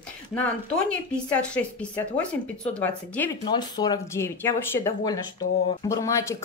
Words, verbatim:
На Антоне пятьдесят шесть пятьдесят восемь пятьсот двадцать девять ноль сорок девять. Я вообще довольна, что Бурматик